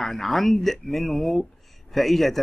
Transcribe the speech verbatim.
عن عمد منه فائدة